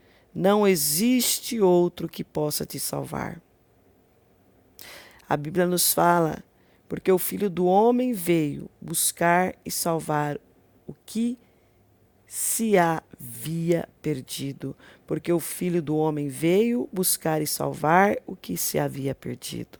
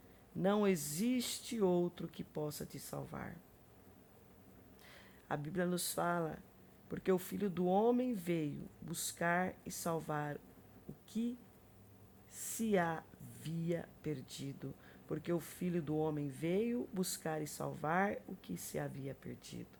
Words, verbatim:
Não existe outro que possa te salvar. A Bíblia nos fala, porque o Filho do Homem veio buscar e salvar o que se havia perdido. Porque o Filho do Homem veio buscar e salvar o que se havia perdido.